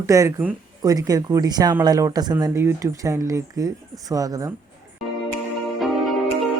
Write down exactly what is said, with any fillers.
കൂട്ടുകാർക്കും ഒരിക്കൽ കൂടി ശ്യാമള ലോട്ടസ് എന്ന എൻ്റെ യൂട്യൂബ് ചാനലിലേക്ക് സ്വാഗതം.